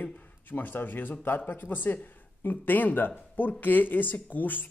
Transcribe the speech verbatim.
te mostrar os resultados para que você entenda por que esse curso